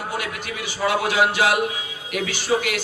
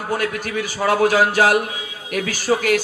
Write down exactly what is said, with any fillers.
পৃথিবীর সরাব জঞ্জাল, এ বিশ্বকে